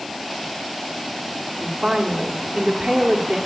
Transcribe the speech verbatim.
And finally, in the pale example